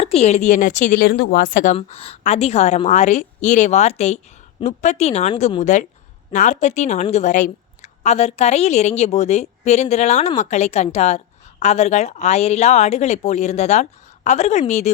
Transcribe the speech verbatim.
Mark எழுதிய நற்செய்தியிலிருந்து வாசகம். அதிகாரம் ஆறு, இறை வார்த்தை முப்பத்தி நான்கு முதல் நாற்பத்தி நான்கு வரை. அவர் கரையில் இறங்கியபோது பெருந்திரளான மக்களை கண்டார். அவர்கள் ஆயரிலா ஆடுகளைப் போல் இருந்ததால் அவர்கள் மீது